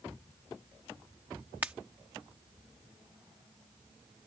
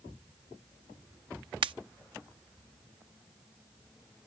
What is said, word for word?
(no speech)